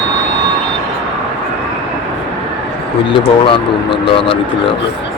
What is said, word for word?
വലിയ ബോളാന്ന് തോന്നുന്നു, എന്താണെന്ന് അറിയത്തില്ല.